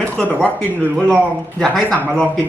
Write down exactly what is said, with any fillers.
ไม่เคยแบบว่ากินหรือว่าลองอยากให้สั่งมาลองกิน